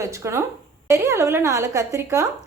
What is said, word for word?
வச்சுக்கணும். பெரிய அளவில் நாலு கத்திரிக்காய்,